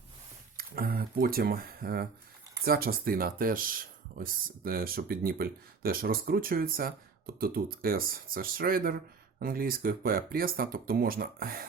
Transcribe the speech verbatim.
Потім ця частина теж, ось що під ніпель, теж розкручується. Тобто тут S це шрейдер англійською, P пресна, тобто можна